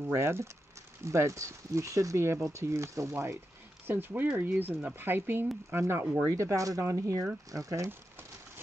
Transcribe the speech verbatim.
red, but you should be able to use the white. Since we are using the piping, I'm not worried about it on here, okay?